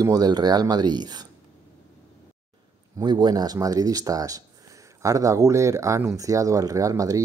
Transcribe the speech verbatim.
del Real Madrid. Muy buenas, madridistas. Arda Güler ha anunciado al Real Madrid